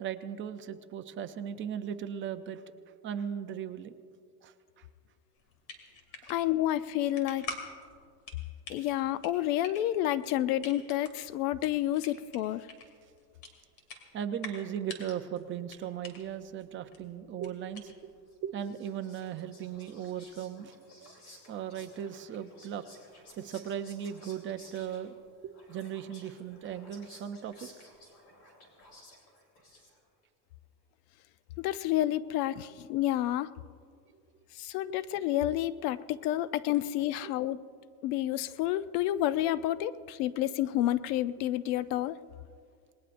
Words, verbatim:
writing tools. It's both fascinating and little uh, bit unrevealing. I know I feel like, yeah, oh, really? Like generating text? What do you use it for? I've been using it uh, for brainstorm ideas, uh, drafting over lines, and even uh, helping me overcome uh, writer's uh, block. It's surprisingly good at uh, generation different angles on a topic. That's really prac. Yeah. So that's a really practical. I can see how it be useful. Do you worry about it replacing human creativity at all?